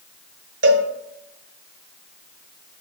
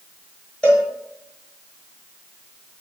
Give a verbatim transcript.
(no speech)